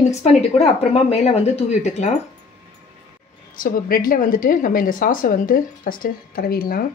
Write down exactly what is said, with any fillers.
Mix பண்ணிவிட்டு கூட அப்புறமா மேலே வந்து தூவி விட்டுக்கலாம். ஸோ இப்போ ப்ரெட்டில் வந்துட்டு நம்ம இந்த சாஸை வந்து ஃபஸ்ட்டு தடவிடலாம்.